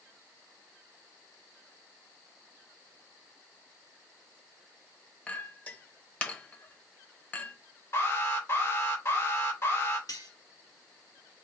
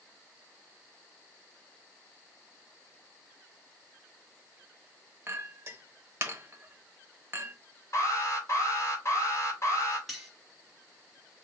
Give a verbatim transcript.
(no speech)